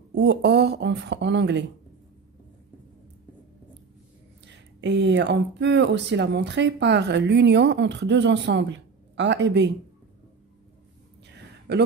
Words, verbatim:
ou or en, en anglais. Et on peut aussi la montrer par l'union entre deux ensembles, A et B.